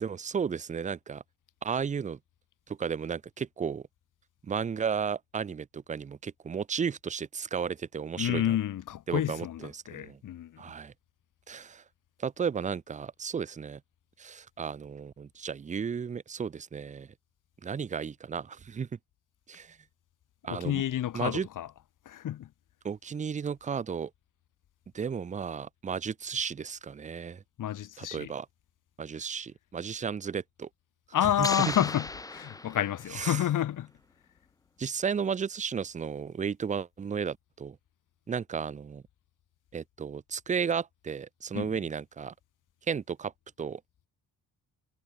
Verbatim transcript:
でもそうですね。なんか、ああいうのとかでもなんか結構、漫画、アニメとかにも結構モチーフとして使われてて面う白いなっーん、かって僕こいいっすもんは思ってるんですけどだって。も。うん。はい。例えばなんか、そうですね。あの、じゃあ有名、そうですね。何がいいかな。お気にあの、入りのカードと魔術、か。お気に入りのカード、でもまあ、魔術師ですかね。魔術師。例えば、魔術師、マジシャンズレッド。あーわかりますよ。実際の魔術師のそのウェイト版の絵だと、なんかあの、えっと、机があって、その上うん。になんか、剣とカップと